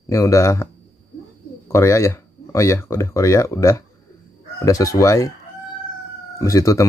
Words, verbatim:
Ini udah Korea ya. Oh iya, udah Korea, udah udah sesuai. Habis itu teman